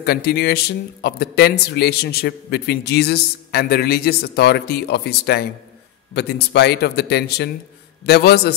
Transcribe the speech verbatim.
continuation of the tense relationship between Jesus and the religious authority of his time. But in spite of the tension, there was a